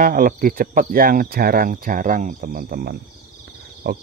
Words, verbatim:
lebih cepat yang jarang-jarang teman-teman.